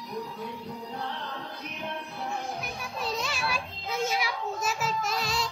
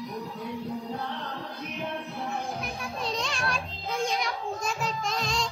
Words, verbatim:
पेड़ है और हम यहाँ पूजा करते हैं।